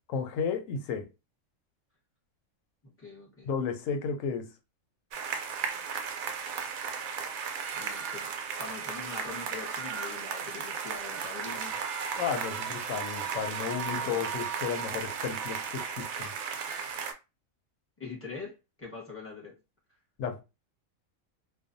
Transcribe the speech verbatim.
con G y C. Ok, ok. Doble C creo que es. Cuando tenés una ronda internacional y la tecnología del padrino. Ah, no, sí, está, el padrino uno y todos estos eran mejores películas que existen. ¿Y tres? ¿Qué pasó con la tres? No,